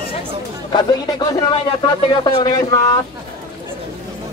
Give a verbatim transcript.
担ぎ手講師の前に集まってください。お願いします。